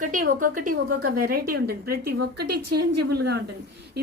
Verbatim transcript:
ఒక్కొక్కటి ఒక్కొక్కటి ఒక్కొక్క వెరైటీ ఉంటుంది, ప్రతి ఒక్కటి చేంజబుల్ గా ఉంటుంది.